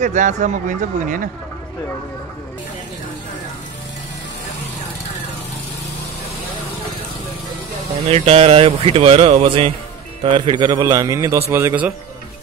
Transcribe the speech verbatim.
जहाँसम्म पुगिन्छ पुग्ने होइन टायर आयो फिट भएर अब चाहिँ टायर फिट गरेर बल्ल हामी नि दस बजेको छ